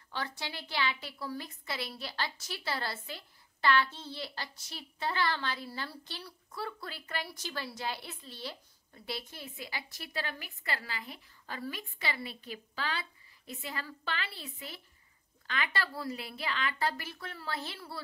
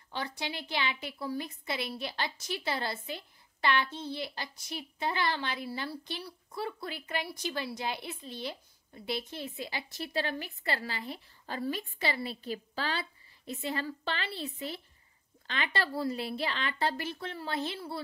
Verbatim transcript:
और चने के आटे को मिक्स करेंगे अच्छी तरह से, ताकि ये अच्छी तरह हमारी नमकीन कुरकुरी क्रंची बन जाए। इसलिए देखिए इसे अच्छी तरह मिक्स करना है और मिक्स करने के बाद इसे हम पानी से आटा गूंद लेंगे। आटा बिल्कुल महीन गूंद